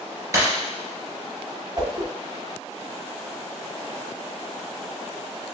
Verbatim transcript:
(no speech)